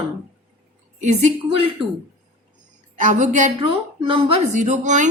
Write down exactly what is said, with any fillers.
is equal to Avogadro number zero point